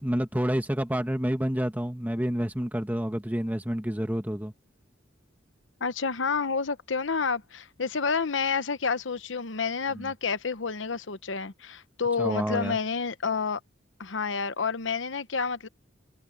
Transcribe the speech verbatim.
मतलब थोड़ा हिस्से का पार्टनर मैं भी बन जाता हूँ, मैं भी इन्वेस्टमेंट करता हूँ अगर तुझे इन्वेस्टमेंट की ज़रूरत हो तो। अच्छा हाँ, हो सकते हो ना आप। जैसे पता है मैं ऐसा क्या सोच रही हूँ, मैंने ना अपना हम्म। कैफे खोलने का सोचा है। अच्छा, तो वाह मतलब यार। मैंने आ, हाँ यार, और मैंने ना क्या मतलब